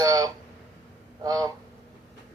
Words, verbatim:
Um, um,